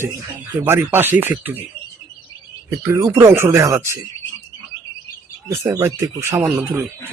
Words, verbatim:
বাড়ির পাশেই ফ্যাক্টরি, ফ্যাক্টরির উপরে অংশ দেখা যাচ্ছে, ঠিক আছে, বাড়িতে খুব সামান্য দূরে।